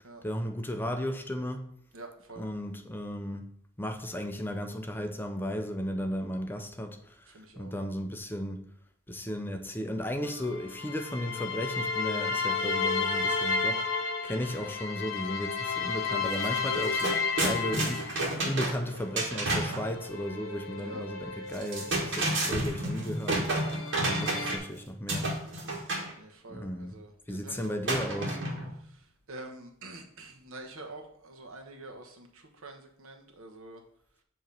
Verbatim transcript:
Ja. Der hat auch eine gute Radiostimme. Ja, voll. Und ähm, macht es eigentlich in einer ganz unterhaltsamen Weise, wenn er dann da mal einen Gast hat. Ich und auch. Dann so ein bisschen, bisschen erzählt. Und eigentlich so viele von den Verbrechen, ich bin ja, ist ja quasi bei mir so ein bisschen im Job, kenne ich auch schon so, die sind jetzt nicht so unbekannt, aber manchmal hat er auch so geile, unbekannte Verbrechen aus der Schweiz oder so, wo ich mir dann immer so denke, geil, das ist jetzt voll, das ich nie gehört. Das ist natürlich noch mehr. Ja, voll. Ähm, also, wie sieht es denn bei dir aus? Ähm, na, ich höre auch so einige aus dem True Crime Segment, also